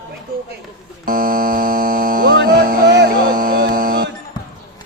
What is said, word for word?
Good, good, good, good.